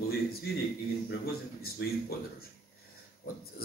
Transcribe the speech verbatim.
були звірі, які він привозив із своїх подорожей. От